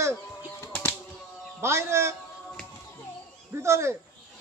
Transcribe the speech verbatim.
বাইরে ভিতরে